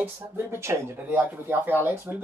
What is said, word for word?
will be changed. The reactivity of halides will be